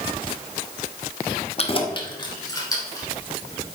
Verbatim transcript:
(no speech)